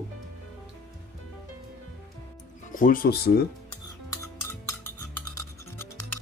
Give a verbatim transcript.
굴소스,